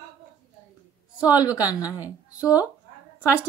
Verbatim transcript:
Solve करना है। So first